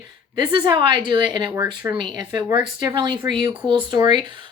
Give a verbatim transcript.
This is how I do it and it works for me. If it works differently for you, cool story.